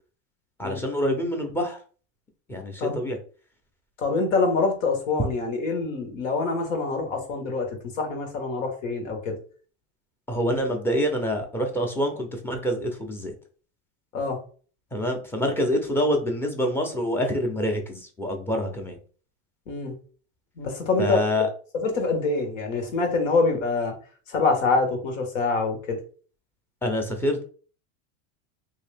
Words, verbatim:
علشان قريبين من البحر، يعني شيء طب طبيعي. طب انت لما رحت اسوان يعني ايه ال... لو انا مثلا هروح اسوان دلوقتي تنصحني مثلا اروح فين او كده؟ هو انا مبدئيا انا رحت اسوان، كنت في مركز ادفو بالذات. اه. تمام. فمركز ادفو دوت بالنسبه لمصر هو اخر المراكز واكبرها كمان. امم بس طب انت ف سافرت في قد ايه؟ يعني سمعت ان هو بيبقى سبع ساعات و12 ساعة وكده. انا سافرت